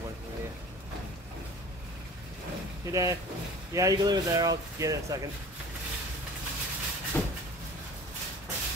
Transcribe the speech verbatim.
working here. Hey Dad. Yeah, you can leave it there. I'll get it in a second.